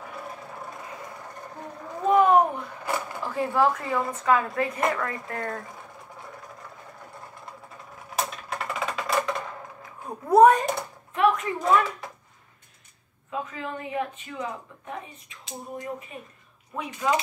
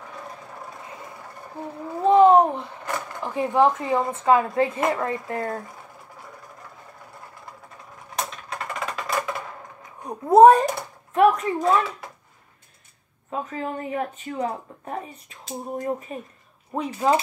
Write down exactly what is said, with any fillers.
Whoa! Okay, Valkyrie almost got a big hit right there. What? Valkyrie won? Valkyrie only got two out, but that is totally okay. Wait, Valkyrie.